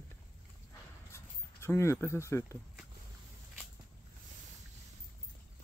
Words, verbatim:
청룡이가 뺏었어요 또.